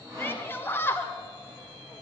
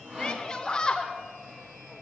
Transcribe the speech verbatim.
(no speech)